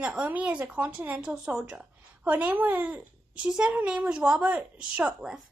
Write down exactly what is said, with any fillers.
Naomi is a Continental soldier. Her name was, she said her name was Robert Shurtleff.